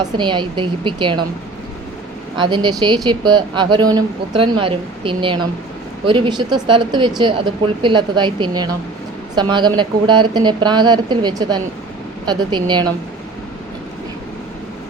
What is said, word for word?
വാസനയായി ദഹിപ്പിക്കണം. അതിൻ്റെ ശേഷിപ്പ് അഹരോനും പുത്രന്മാരും തിന്നേണം. ഒരു വിശുദ്ധ സ്ഥലത്ത് വെച്ച് അത് പുളിപ്പില്ലാത്തതായി തിന്നേണം. സമാഗമന കൂടാരത്തിൻ്റെ പ്രാകാരത്തിൽ വെച്ച് തൻ അത് തിന്നേണം.